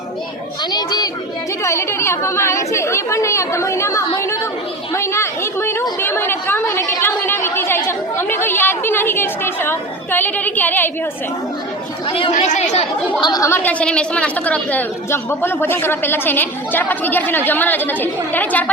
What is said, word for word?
અને જે જે ટોયલેટરી આપવામાં આવે છે એ પણ નહીં આપતા. મહિનામાં મહિનો તો મહિના એક મહિનો બે મહિના ત્રણ મહિના કેટલા મહિના વીતી જાય છે. અમને તો યાદ બી નથી કે સ્ટેશન ટોયલેટરી ક્યારે આવી હશે. અને અમને છે અમારે ત્યાં છે ને મેસમાં નાસ્તો કરવા બપોરનું ભોજન કરવા પહેલાં છે ને ચાર પાંચ વિદ્યાર્થીઓને જમવાના રજા છે ત્યારે ચાર